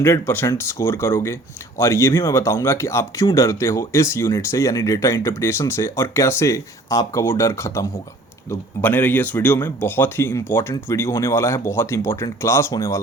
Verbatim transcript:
Hundred percent score करोगे। और ये भी मैं बताऊंगा कि आप क्यों डरते हो इस यूनिट से यानी डेटा इंटरप्रिटेशन से और कैसे आपका वो डर खत्म होगा। तो बने रहिए इस वीडियो में, बहुत ही इंपॉर्टेंट वीडियो होने वाला है, बहुत ही इंपॉर्टेंट क्लास होने वाला है।